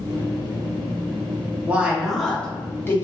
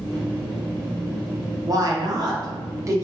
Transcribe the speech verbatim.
Why not? Did